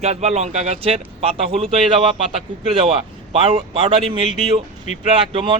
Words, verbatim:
গাছ বা লঙ্কা গাছের পাতা হলুদ হয়ে যাওয়া, পাতা কুকড়ে যাওয়া, পাউডারি মিল্ডিউ, পিঁপড়ার আক্রমণ,